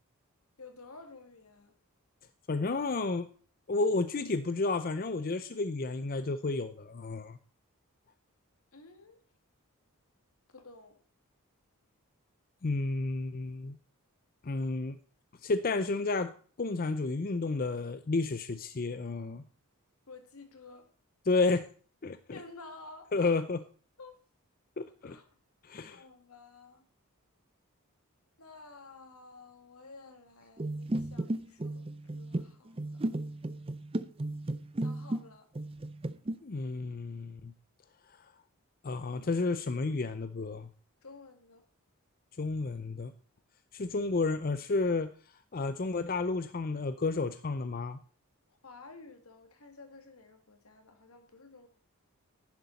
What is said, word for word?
有多少种语言？反正我我具体不知道，反正我觉得是个语言应该就会有的，嗯。嗯，不懂。嗯嗯，是诞生在共产主义运动的历史时期，嗯。我记着。对。天哪！好吧，那我也来想一首歌，好的，想好了。嗯，啊，它是什么语言的歌？中文的。中文的，是中国人，呃，是呃中国大陆唱的，呃歌手唱的吗？华语的，我看一下它是哪个国家的，好像不是中。